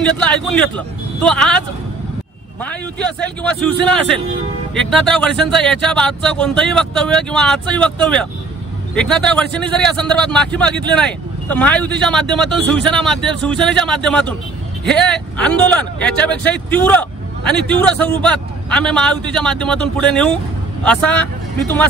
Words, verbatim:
घेतलं, ऐकून घेतलं. तो आज महायुती असेल किंवा शिवसेना असेल, एकनाथराव खडसेंचं याच्या बाबतचं कोणतंही वक्तव्य किंवा आजचंही वक्तव्य एकनाथराव खडसेंनी जर या संदर्भात माफी मागितली नाही तर महायुतीच्या माध्यमातून शिवसेना माध्यम शिवसेनेच्या माध्यमातून हे आंदोलन याच्यापेक्षाही तीव्र आणि तीव्र स्वरूपात आम्ही महायुतीच्या माध्यमातून पुढे नेऊ असा मी तुम्हाला